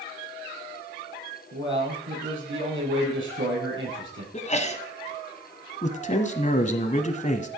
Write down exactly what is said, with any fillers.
Well, it was the only way to destroy her interest in me. With tense nerves and a rigid face,